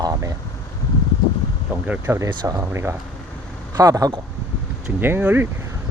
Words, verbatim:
아멘. 종교를 결해서 우리가 화합하고 전쟁을